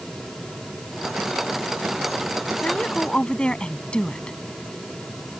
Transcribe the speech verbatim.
Now you go over there and do it.